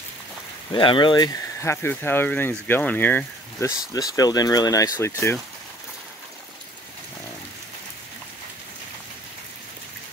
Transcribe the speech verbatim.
Yeah, I'm really happy with how everything's going here. This this filled in really nicely too.